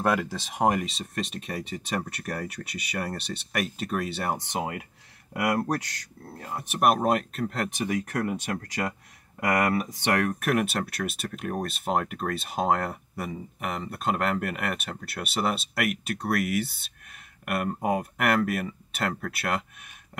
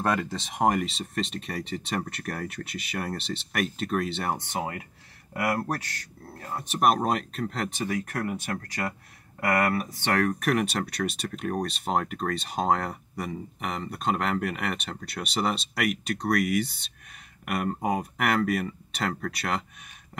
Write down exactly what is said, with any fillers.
I've added this highly sophisticated temperature gauge, which is showing us it's eight degrees outside, um, which yeah, it's about right compared to the coolant temperature. Um, so coolant temperature is typically always five degrees higher than um, the kind of ambient air temperature. So that's eight degrees um, of ambient temperature.